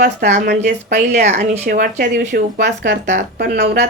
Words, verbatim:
वाजता म्हणजेच पहिल्या आणि शेवटच्या दिवशी उपवास करतात. पण नवरात्र